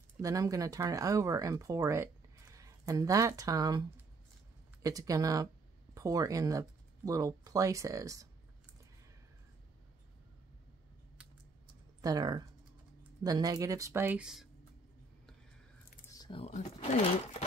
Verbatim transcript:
Then I'm going to turn it over and pour it. And that time, it's going to pour in the little places that are the negative space. So I think